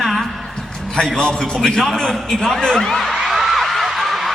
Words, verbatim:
ถ้าอีกรอบคือผมอีกรอบหนึ่งอีกรอบหนึ่ง